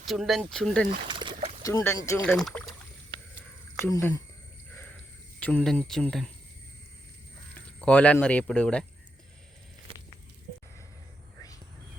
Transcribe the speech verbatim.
ചുണ്ടൻ ചുണ്ടൻ ചുണ്ടൻ ചുണ്ടൻ ചുണ്ടൻ ചുണ്ടൻ ചുണ്ടൻ കോലാൻ എന്നറിയപ്പെടും ഇവിടെ.